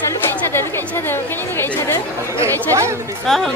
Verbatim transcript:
Look at each other, look at each other. Can you look at each other? Look at each other.